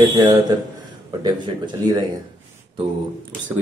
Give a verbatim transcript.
ज्यादातर और डेफिशिएंट में चल ही रहे हैं, तो उससे